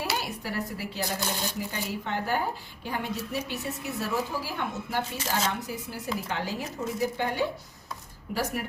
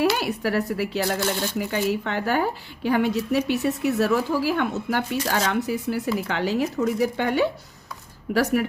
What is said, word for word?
हैं। इस तरह से देखिए अलग अलग रखने का यही फ़ायदा है कि हमें जितने पीसेस की ज़रूरत होगी हम उतना पीस आराम से इसमें से निकालेंगे थोड़ी देर पहले। दस मिनट